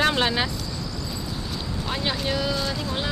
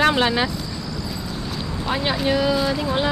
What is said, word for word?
Ramlah Nas. Banyaknya, tengoklah.